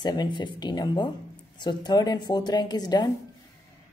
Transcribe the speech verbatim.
seven fifty number. So third and fourth rank is done.